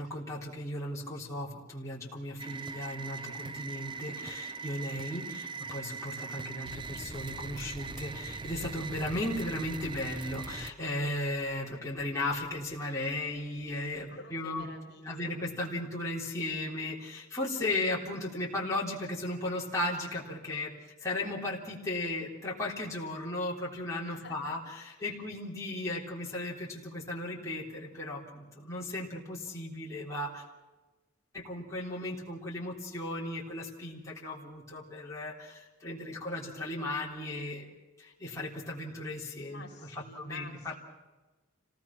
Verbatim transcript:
Ho raccontato che io l'anno scorso ho fatto un viaggio con mia figlia in un altro continente, io e lei, ma poi supportato anche da altre persone conosciute ed è stato veramente veramente bello, eh, proprio andare in Africa insieme a lei, eh, Che proprio avere meraviglia. questa avventura insieme. Forse appunto te ne parlo oggi perché sono un po' nostalgica perché saremmo partite tra qualche giorno, proprio un anno fa, e quindi ecco mi sarebbe piaciuto quest'anno ripetere, però appunto non sempre è possibile, ma con quel momento, con quelle emozioni e quella spinta che ho avuto per prendere il coraggio tra le mani e, e fare questa avventura Ma insieme. Mi ha sì, fatto ma bene. fa- sì.